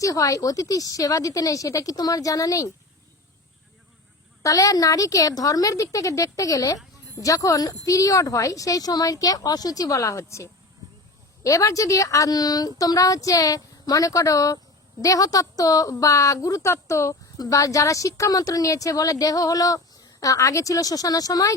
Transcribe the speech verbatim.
যে হয় অতিথির সেবা দিতে নেই, সেটা কি তোমার জানা নেই? তাহলে নারীকে ধর্মের দিক থেকে দেখতে গেলে যখন পিরিয়ড হয় সেই সময়কে অশুচি বলা হচ্ছে। এবার যদি তোমরা হচ্ছে মনে করো দেহতত্ত্ব বা গুরুতত্ত্ব বা যারা শিক্ষা মন্ত্র নিয়েছে বলে দেহ হলো আগে ছিল শ্মশানের সময়,